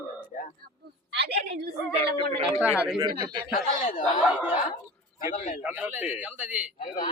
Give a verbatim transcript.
అదే నేను చూసింది తెలంగాణ